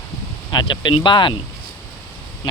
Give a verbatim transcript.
อาจจะเป็นบ้าน